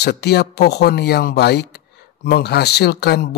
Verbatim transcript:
Setiap pohon yang baik menghasilkan